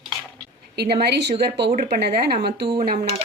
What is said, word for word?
இந்த மாதிரி sugar powder பண்ணதை நம்ம தூவினோம்னா